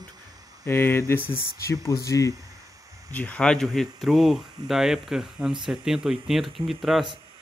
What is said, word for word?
é, desses tipos de, de rádio retrô da época anos setenta, oitenta, que me traz